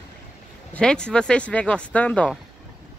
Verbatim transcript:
Gente, se você estiver gostando, ó,